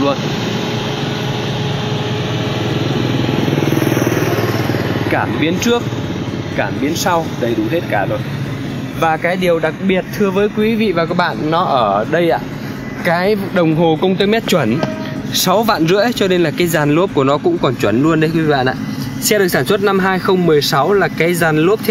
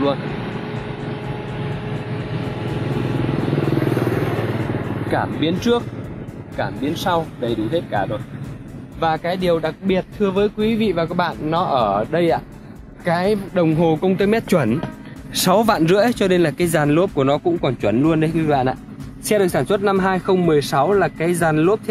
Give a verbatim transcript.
Cảm biến trước, cảm biến sau, đầy đủ hết cả rồi. Và cái điều đặc biệt thưa với quý vị và các bạn nó ở đây ạ. Cái đồng hồ công tơ mét chuẩn sáu vạn rưỡi, cho nên là cái dàn lốp của nó cũng còn chuẩn luôn đấy quý vị bạn ạ. Xe được sản xuất năm hai không một sáu là cái dàn lốp